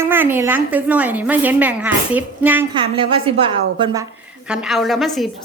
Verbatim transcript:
มานี่ล้างตึกน้อยนี่มาเห็นแบ่งหาสิบย่างคำเลยว่าสิบ่เอาเพิ่นว่าคันเอาแล้วมันสิ